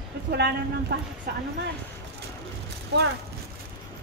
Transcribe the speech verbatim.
Tapos wala na nang pasok sa ano man. Four.